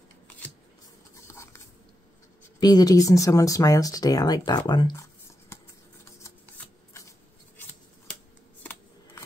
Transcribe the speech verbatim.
Be the reason someone smiles today. I like that one.